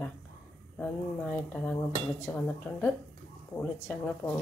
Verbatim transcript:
നന്നായിട്ട് അതങ്ങ് പുളിച്ച് വന്നിട്ടുണ്ട്. പുളിച്ചങ്ങ് പൊങ്ങി